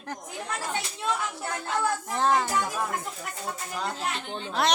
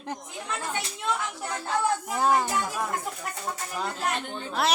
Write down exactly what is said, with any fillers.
Sino man sa inyo ang tumatawag na pasok ka sa kapamilya?